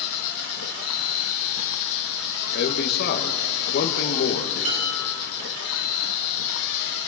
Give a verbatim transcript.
And besides, one thing more.